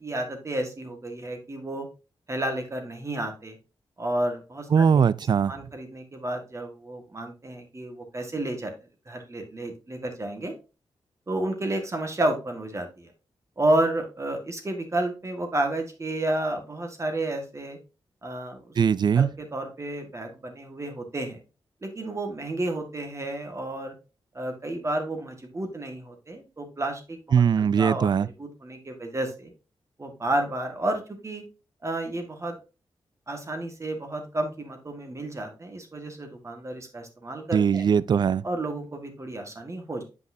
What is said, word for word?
की आदतें ऐसी हो गई है कि वो थैला लेकर नहीं आते और बहुत सारे ओह! अच्छा। सामान खरीदने के बाद जब वो माँगते हैं कि वो कैसे ले जाए घर ले ले लेकर जाएँगे, तो उनके लिए एक समस्या उत्पन्न हो जाती है। और अ, इसके विकल्प में वो कागज़ के या बहुत सारे ऐसे अ, जी, जी। विकल्प के तौर पे बैग बने हुए होते हैं, लेकिन वो महँगे होते हैं और अ, कई बार वो मजबूत नहीं होते, तो प्लास्टिक बहुत हुँ, हल्का ये तो और है। मजबूत होने की वजह से वो बार-बार और चूँकि अ, ये बहुत आसानी से बहुत कम कीमतों में मिल जाते हैं, इस वजह से दुकानदार इसका इस्तेमाल जी, करते हैं ये तो है। और लोगों को भी थोड़ी आसानी हो